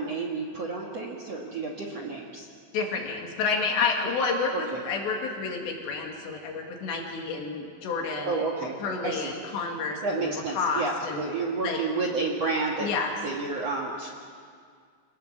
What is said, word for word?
name you put on things, or do you have different names? Different names, but I may I well, I work with Okay. I work with really big brands, so, like, I work with Nike and Jordan Oh, and okay. I Hurley see. and Converse That and makes sense. Yeah. Lacoste So and, that you're like working with a brand that yes. that you're um